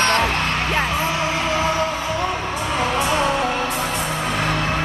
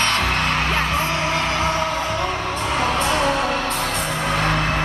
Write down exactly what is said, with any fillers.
Yes.